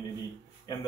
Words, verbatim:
community and the